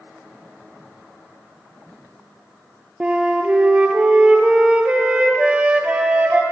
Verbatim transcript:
(no speech)